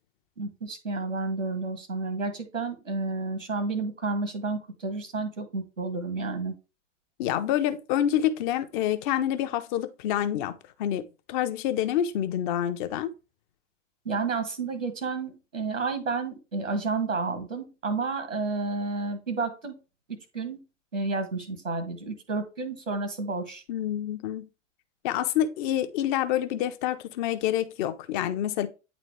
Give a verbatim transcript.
Hı, keşke ya ben de öyle olsam. Yani gerçekten, eee, şu an beni bu karmaşadan kurtarırsan çok mutlu olurum yani. Ya, böyle, öncelikle, eee, kendine bir haftalık plan yap. Hani, bu tarz bir şey denemiş miydin daha önceden? Yani, aslında geçen, eee, ay ben, eee, ajanda aldım ama, eee, bir baktım üç gün, eee, yazmışım sadece. üç dört gün sonrası boş. Anladım. Ya, aslında, iii, illa böyle bir defter tutmaya gerek yok. Yani, mesela